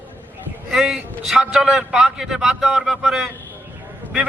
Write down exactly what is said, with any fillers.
এই সাতজনের পা কেটে বাদ দেওয়ার ব্যাপারে